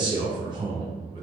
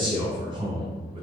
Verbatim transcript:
sale for a home.